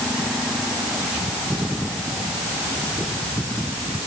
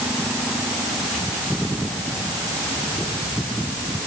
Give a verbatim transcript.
(no speech)